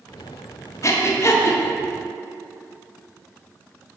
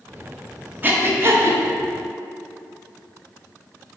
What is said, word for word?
(no speech)